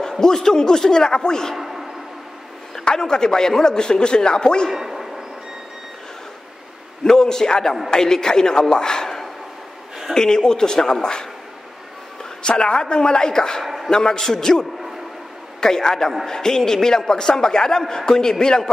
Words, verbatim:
Gustong-gusto nila apoy. Anong katibayan mo na gustong-gusto nila apoy? Noong si Adam ay likhain ng Allah, iniutos ng Allah sa lahat ng malaika na magsujud kay Adam, hindi bilang pagsamba kay Adam, kundi bilang